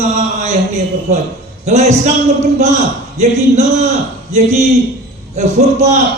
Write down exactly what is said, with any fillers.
yang lain sang berpendapat, yakin na, yakin furba.